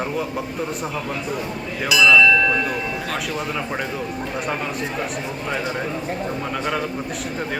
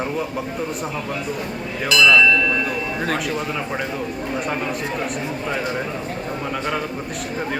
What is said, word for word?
ಸರ್ವ ಭಕ್ತರು ಸಹ ಬಂದು ದೇವರ ಒಂದು ಆಶೀರ್ವಾದನ ಪಡೆದು ಪ್ರಸಾದವನ್ನು ಸ್ವೀಕರಿಸಿ ಹೋಗ್ತಾ ಇದ್ದಾರೆ. ನಮ್ಮ ನಗರದ ಪ್ರತಿಷ್ಠಿತ ದೇವ